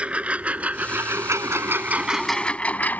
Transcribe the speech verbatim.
(no speech)